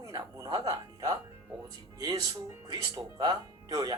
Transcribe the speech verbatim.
이나 문화가 아니라 오직 예수 그리스도가 되어야